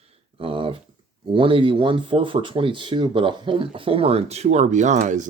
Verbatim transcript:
Uh, one eighty-one, four for twenty-two, but a home, homer and two R B Is.